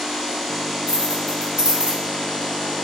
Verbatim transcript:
(no speech)